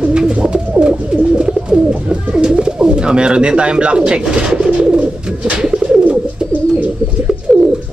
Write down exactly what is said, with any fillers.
Oh, meron din tayong black check.